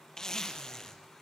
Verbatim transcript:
(no speech)